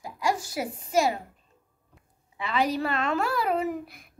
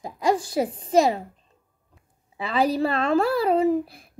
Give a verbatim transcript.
فأفشى السر. علم عمار